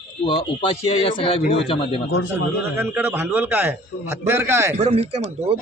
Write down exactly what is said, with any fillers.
उपाशी आहे या सगळ्या व्हिडिओच्या माध्यमातून. लोकांकडे भांडवल काय, हत्यार काय. बरं मी काय म्हणतो